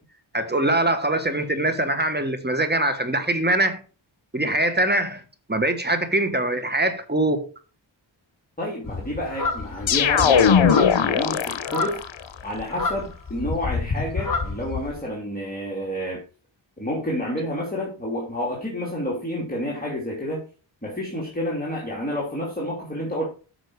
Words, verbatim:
هتقول لها لا خلاص يا بنت الناس انا هعمل اللي في مزاجي انا عشان ده حلم انا ودي حياتي انا، ما بقتش حياتك انت، ما بقت حياتكو. طيب ما دي بقى ما دي على حسب نوع الحاجه اللي هو مثلا ممكن نعملها. مثلا هو ما هو اكيد مثلا لو في امكانيه حاجه زي كده مفيش مشكله ان انا يعني انا لو في نفس الموقف اللي انت قلت